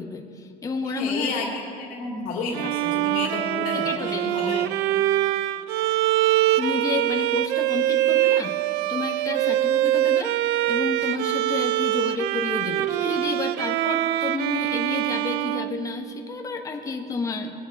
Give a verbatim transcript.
এবং ওরা হ্যাঁ, মনে এই হয় আইডিয়াটা কিন্তু ভালোই লাগছে যে তুমি এটা বললে না এটাই তো কেন দেখো ভালোই লাগছে। তুমি যে মানে কোর্সটা কমপ্লিট করবে না, তোমার একটা সার্টিফিকেটও দেবে এবং তোমার সাথে আর কি যোগাযোগ করিয়েও দেবে। তুমি যদি এবার তারপর তুমি এগিয়ে যাবে কি যাবে না সেটা এবার আর কি তোমার